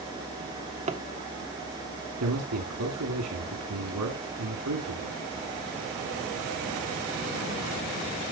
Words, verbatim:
There must be a close relation between work and tourism.